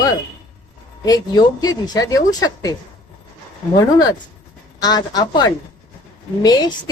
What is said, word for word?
एक योग्य दिशा देऊ शकते. म्हणूनच आज आपण मेष